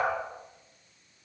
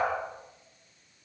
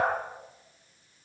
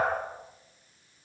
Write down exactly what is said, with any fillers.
(no speech)